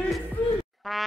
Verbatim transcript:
(no speech)